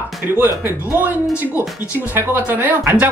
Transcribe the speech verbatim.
그리고 옆에 누워있는 친구, 이 친구 잘 것 같잖아요. 앉아